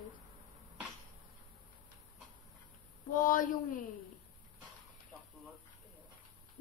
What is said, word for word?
와 형이